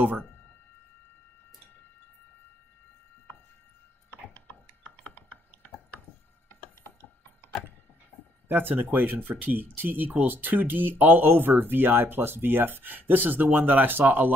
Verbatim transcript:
over. That's an equation for T. T equals two D all over V I plus V F. This is the one that I saw a lot.